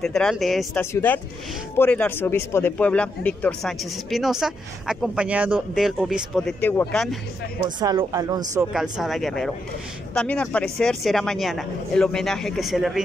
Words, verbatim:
catedral de esta ciudad por el arzobispo de Puebla, Víctor Sánchez Espinosa, acompañado del obispo de Tehuacán, Gonzalo Alonso Calzada Guerrero. También al parecer será mañana el homenaje que se le rinde